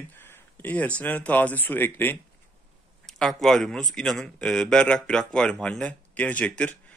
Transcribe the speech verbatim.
yarısına taze su ekleyin. Akvaryumunuz inanın berrak bir akvaryum haline gelecektir.